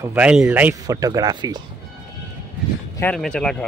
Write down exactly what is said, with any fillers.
Wild life photography. खैर मैं चला घर।